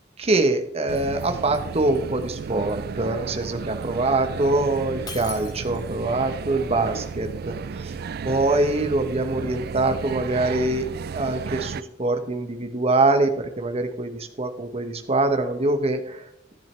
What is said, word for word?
che eh, ha fatto un po' di sport, nel senso che ha provato il calcio, ha provato il basket, poi lo abbiamo orientato magari anche su sport individuali, perché magari quelli di squa- con quelli di squadra, non dico che